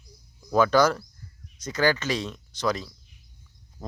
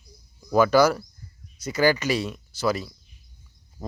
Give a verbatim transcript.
what are secretly sorry